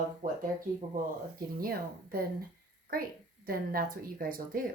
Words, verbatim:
of what they're capable of giving you, then great. Then that's what you guys will do.